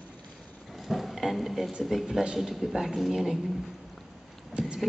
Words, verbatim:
And it's a big pleasure to be back in Munich. It's been